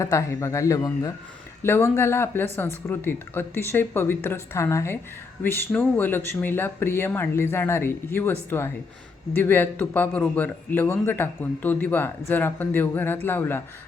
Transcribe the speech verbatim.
आहे बघा लवंग. लवंगाला आपल्या संस्कृतीत अतिशय पवित्र स्थान आहे. विष्णू व लक्ष्मीला प्रिय मानली जाणारी ही वस्तू आहे. दिव्यात तुपाबरोबर लवंग टाकून तो दिवा जर आपण देवघरात लावला